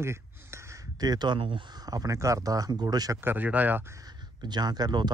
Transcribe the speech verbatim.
ਤੇ ਤੁਹਾਨੂੰ ਆਪਣੇ ਘਰ ਦਾ ਗੁੜ ਸ਼ੱਕਰ ਜਿਹੜਾ ਆ ਜਾਂ ਕਹਿ ਲਓ